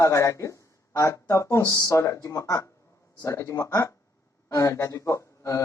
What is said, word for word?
rada ataupun solat Jumaat. Solat Jumaat uh, dan juga uh,